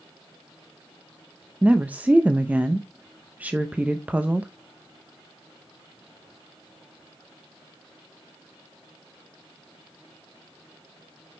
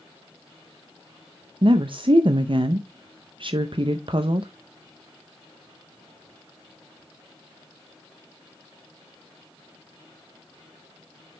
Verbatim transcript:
"Never see them again?" she repeated, puzzled.